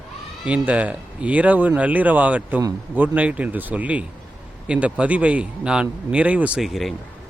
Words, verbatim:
இந்த இரவு நள்ளிரவாகட்டும், good night என்று சொல்லி இந்த பதிவை நான் நிறைவு செய்கிறேன்.